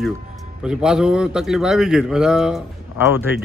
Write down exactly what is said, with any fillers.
પછી પાછું તકલીફ આવી ગઈ પછી આવું થઈ ગયું.